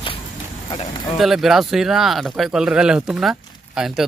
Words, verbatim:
Ente le beras suina ada koi kolor le hutum na. Ente